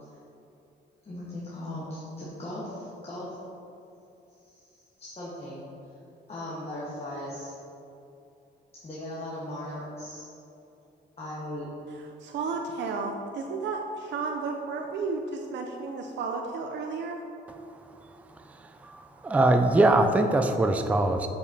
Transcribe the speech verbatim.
what they called the Gulf Gulf something um, butterflies. They get a lot of monarchs. I Swallowtail. Isn't that Sean? Weren't we just mentioning the swallowtail earlier? Uh, yeah, I think that's what it's called.